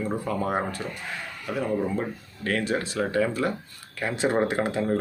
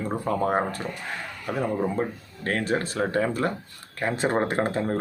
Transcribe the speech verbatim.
Form ஆக ஆரம்பிச்சிடும். அது நமக்கு ரொம்ப டேஞ்சர். சில டைமில் கேன்சர் வரதுக்கான தன்மை